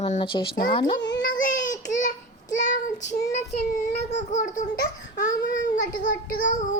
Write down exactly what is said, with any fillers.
ఏమన్నా చేసినా చిన్న చిన్నగా కొడుతుంటే ఆమె గట్టి గట్టిగా